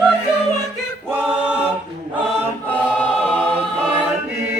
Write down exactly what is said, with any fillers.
wake kwa amani.